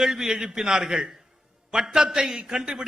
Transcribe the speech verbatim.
கேள்வி எழுப்பினார்கள். பட்டத்தை கண்டுபிடி